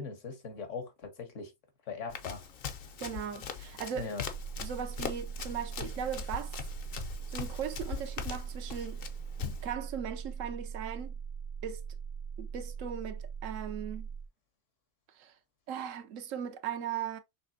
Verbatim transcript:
Businesses sind ja auch tatsächlich vererbbar. Genau. Also ja. sowas wie zum Beispiel, ich glaube, was so einen größten Unterschied macht zwischen, kannst du menschenfeindlich sein, ist, bist du mit, ähm, äh, bist du mit einer